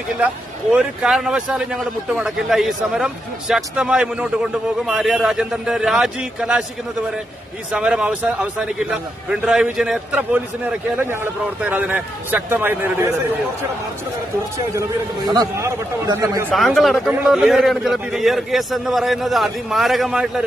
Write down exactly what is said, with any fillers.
ഒരു കാരണവശാലും ഞങ്ങൾ മുട്ടുമടക്കില്ല. ഈ സമരം ശക്തമായി മുന്നോട്ട് കൊണ്ടുപോകും. ആര്യ രാജേന്ദ്രന്റെ രാജി കലാശിക്കുന്നത് വരെ ഈ സമരം അവസാനിക്കില്ല. പിണറായി വിജയൻ എത്ര പോലീസിനെ ഇറക്കിയാലും ഞങ്ങൾ പ്രവർത്തകർ അതിനെ ശക്തമായി നേരിടുകയാണ്. താങ്കൾ അടക്കമുള്ളവരുടെ നേരെയാണ് ചില ബിയർ കേസ് എന്ന് പറയുന്നത് അതിമാരകമായിട്ടുള്ള